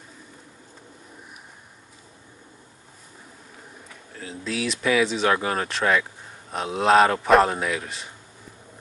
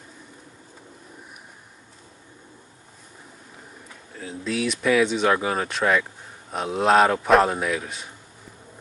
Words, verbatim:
And these pansies are going to attract a lot of pollinators.